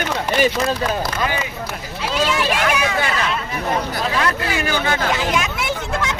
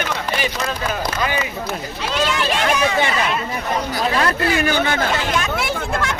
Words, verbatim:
ఉన్నాను